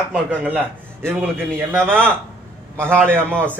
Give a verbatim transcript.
ஆத்மா இருக்காங்கல்ல, இவங்களுக்கு நீ என்னதான் மகாலய அமாவாசை